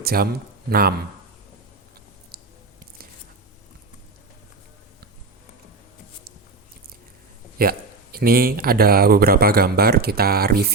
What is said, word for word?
jam enam. Ya, ini ada beberapa gambar, kita review.